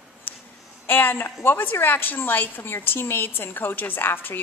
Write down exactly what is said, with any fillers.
And what was your reaction like from your teammates and coaches after you